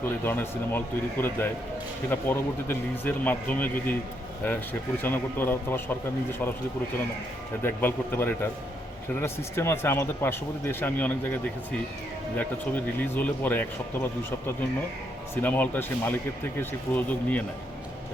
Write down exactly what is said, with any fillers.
এই ধরনের cinema hall তৈরি করে দেয়, সেটা পরবর্তীতে লিজের মাধ্যমে যদি সে পরিচালনা করতে পারে অথবা সরকার নিজে সরাসরি পরিচালনা দেখভাল করতে পারে, এটার সেটা একটা সিস্টেম আছে। আমাদের পার্শ্ববর্তী দেশে আমি অনেক জায়গায় দেখেছি যে একটা ছবি রিলিজ হলে পরে এক সপ্তাহ বা দুই সপ্তাহের জন্য সিনেমা হলটা সে মালিকের থেকে সে প্রযোজক নিয়ে নেয়।